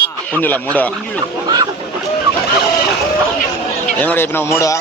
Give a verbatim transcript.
పుంజుల మూడు ఏమన్నా చెప్పినావు మూడు